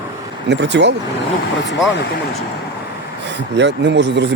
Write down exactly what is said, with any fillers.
Не працювали? Ну, працювали на тому режимі. Я не можу зрозуміти.